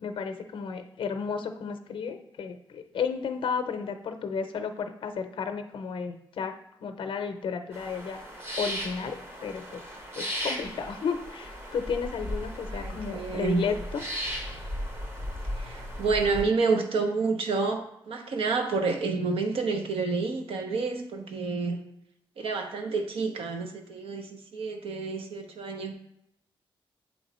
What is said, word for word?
me parece como hermoso cómo escribe, que he intentado aprender portugués solo por acercarme como de, ya como tal a la literatura de ella original, pero pues es complicado. ¿Tú tienes alguno que sea como predilecto? Bueno, a mí me gustó mucho, más que nada por el momento en el que lo leí, tal vez, porque era bastante chica, no sé, te digo diecisiete, dieciocho años.